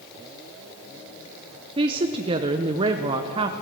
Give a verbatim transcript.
They sit together in the Red Rock half